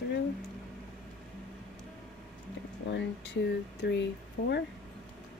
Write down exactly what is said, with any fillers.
through. One, two, three, four.